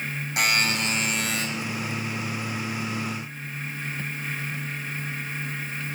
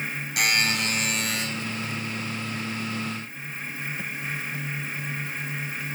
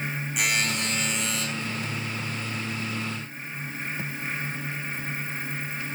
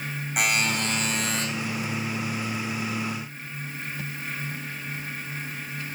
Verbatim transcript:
(no speech)